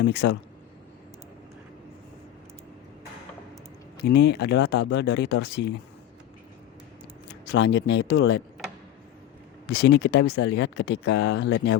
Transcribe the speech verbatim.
Mixel. Ini adalah tabel dari torsi. Selanjutnya itu L E D. Di sini kita bisa lihat ketika L E D-nya